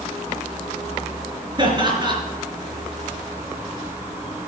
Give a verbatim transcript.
(no speech)